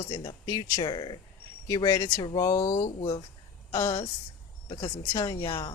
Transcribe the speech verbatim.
in the future. Get ready to roll with us, because I'm telling y'all,